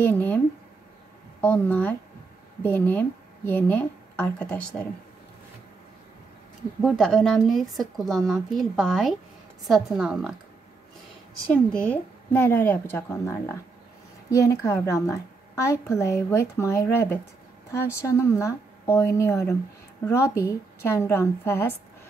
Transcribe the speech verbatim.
benim, onlar benim yeni arkadaşlarım. Burada önemli sık kullanılan fiil buy, satın almak. Şimdi neler yapacak onlarla? Yeni kavramlar. I play with my rabbit. Tavşanımla oynuyorum. Robbie can run fast.